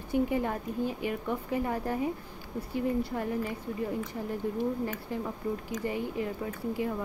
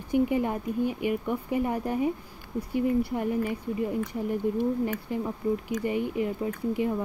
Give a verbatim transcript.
pitching कहलाती है या एयरक्राफ्ट कहलाता है, उसकी भी इंशाल्लाह नेक्स्ट वीडियो इंशाल्लाह ज़रूर नेक्स्ट टाइम अपलोड की जाएगी एयर पर्सिंग के हवाले